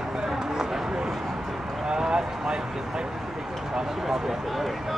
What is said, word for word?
Uh, my, my